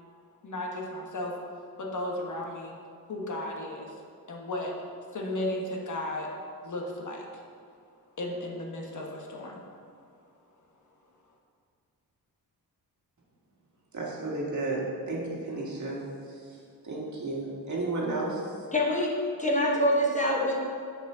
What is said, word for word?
not just myself, but those around me, who God is and what submitting to God looks like in, in the midst of a storm. That's really good. Thank you, Kanisha. Thank you. Anyone else? Can we, can I throw this out with